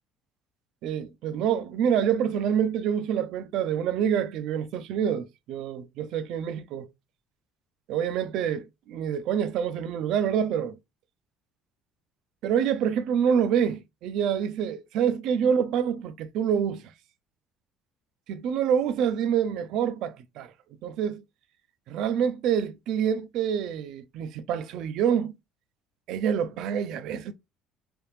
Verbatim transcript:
Eh, pues no, mira, yo personalmente yo uso la cuenta de una amiga que vive en Estados Unidos. Yo, yo estoy aquí en México. Obviamente, ni de coña estamos en el mismo lugar, ¿verdad? Pero, pero ella, por ejemplo, no lo ve. Ella dice, ¿sabes qué? Yo lo pago porque tú lo usas. Si tú no lo usas, dime mejor para quitarlo. Entonces, realmente el cliente principal soy yo. Ella lo paga y a veces